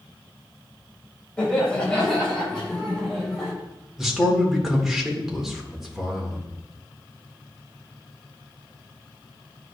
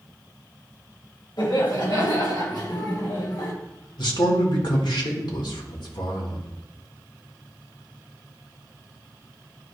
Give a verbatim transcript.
The storm had become shapeless from its violence.